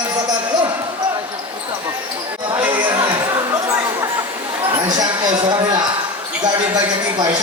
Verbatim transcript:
Ang Shanko sa kabila, guarded by Katibay.